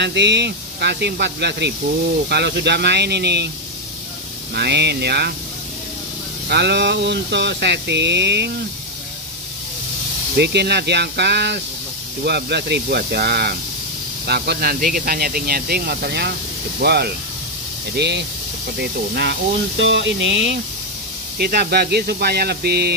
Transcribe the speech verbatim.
Nanti kasih empat belas ribu kalau sudah main ini. Main ya. Kalau untuk setting bikinlah di angka dua belas ribu aja. Takut nanti kita nyeting-nyeting motornya jebol. Jadi seperti itu. Nah, untuk ini kita bagi supaya lebih